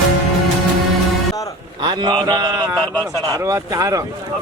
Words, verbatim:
ಆರ್ನೂರ ಅರವತ್ತಾರು.